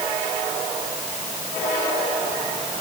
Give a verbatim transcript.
(no speech)